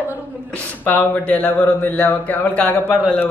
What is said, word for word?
പാവം കുട്ടി എല്ലാം കുറവൊന്നുമില്ല. അവൾക്ക് ആകപ്പാടുള്ള